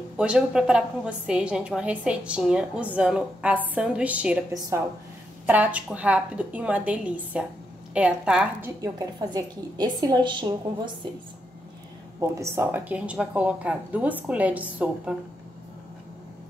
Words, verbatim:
Hoje eu vou preparar com vocês, gente, uma receitinha usando a sanduicheira, pessoal. Prático, rápido e uma delícia. É à tarde e eu quero fazer aqui esse lanchinho com vocês. Bom, pessoal, aqui a gente vai colocar duas colheres de sopa